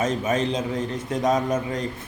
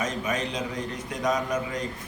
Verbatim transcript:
भाई भाई लड़ रहे, रिश्तेदार लड़ रहे,